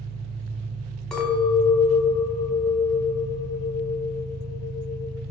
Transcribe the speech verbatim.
(no speech)